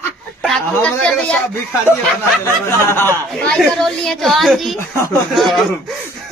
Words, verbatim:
भिखारी बना दे भाई करो लिए चौहान जी।